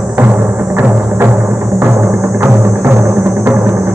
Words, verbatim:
(no speech)